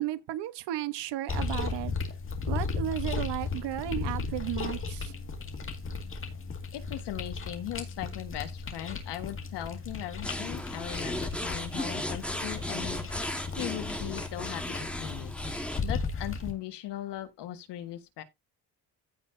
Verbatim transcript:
My parents weren't sure about it. What was it like growing up with Max? It was amazing. He was like my best friend. I would tell him everything. I remember coming home from school and he would be so happy to see me. That unconditional love was really special.